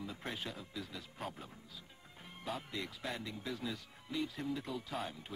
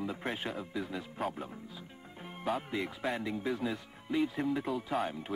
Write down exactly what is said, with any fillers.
the pressure of business problems. But the expanding business leaves him little time to